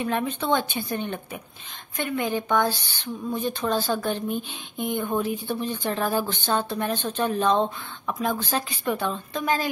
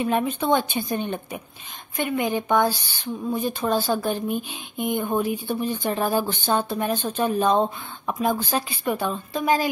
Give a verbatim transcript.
शिमला मिर्च तो वो अच्छे से नहीं लगते। फिर मेरे पास मुझे थोड़ा सा गर्मी हो रही थी तो मुझे चढ़ रहा था गुस्सा, तो मैंने सोचा लाओ अपना गुस्सा किस पे उतारूं, तो मैंने